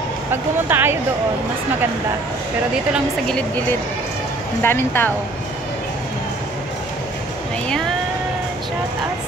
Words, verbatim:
Pag pumunta kayo doon, mas maganda. Pero dito lang sa gilid-gilid, ang daming tao. Ayan, shout out